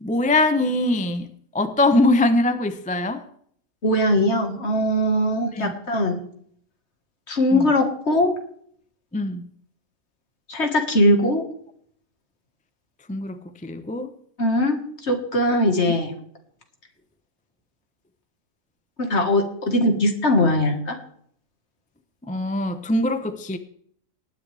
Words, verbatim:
모양이 어떤 모양을 하고 있어요? 모양이요? 어, 네. 약간 음. 둥그렇고 음. 살짝 길고 둥그렇고 길고 음, 조금 이제 다 어, 어디든 비슷한 모양이랄까? 어, 둥그렇고 길